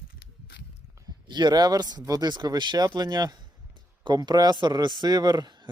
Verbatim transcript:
Є реверс, дводискове щеплення, компресор, ресивер,